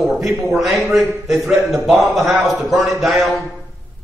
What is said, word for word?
where people were angry. They threatened to bomb the house, to burn it down.